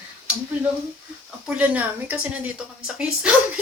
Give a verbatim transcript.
Ang pula, ang pula namin kasi nandito kami sa Quezon.